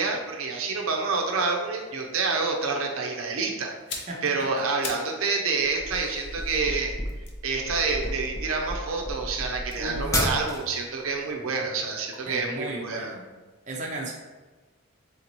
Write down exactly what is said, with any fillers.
porque ya si nos vamos a otros álbumes, yo te hago otra retaída de lista. Pero hablándote de esta, yo siento que esta de, de tirar más fotos, o sea, la que le da nombre al álbum, siento que es muy buena, o sea, siento que es muy buena. Esa canción.